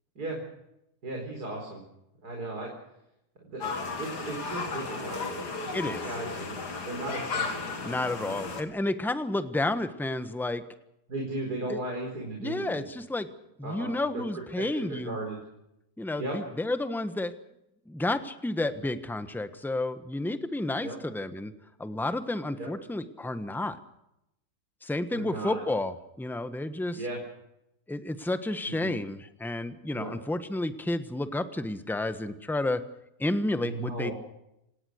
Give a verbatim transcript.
Yeah. Yeah, he's awesome. I know, I the it's it's just disappointing. It These is. guys, they're not accepting. Not at all, and and they kinda look down at fans like, They do, they don't want anything to do with yeah, it's you. just like, you Uh-huh, know they're who's paying protected, they're you, guarded. you know, the Yep. they're the ones that got you that big contract, so you need to be nice to Yep. them, and a lot of them, Yep. unfortunately, are not. Same thing They're with not. football, you know, they're just Yeah. it it's such a Mhm. shame, and, you know, Yep. unfortunately, kids look up to these guys and try to emulate what they Oh.